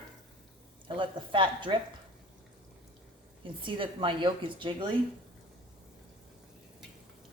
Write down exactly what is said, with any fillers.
I let the fat drip. You can see that my yolk is jiggly.